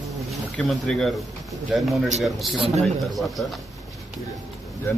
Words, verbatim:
ముఖ్యమంత్రి గారు జగన్మోహన్ రెడ్డి గారు ముఖ్యమంత్రి అయిన తర్వాత